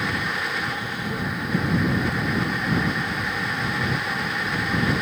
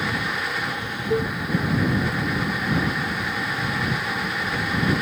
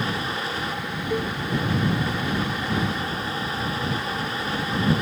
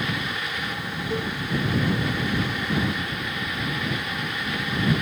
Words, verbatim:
(no speech)